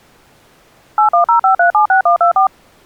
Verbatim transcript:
(no speech)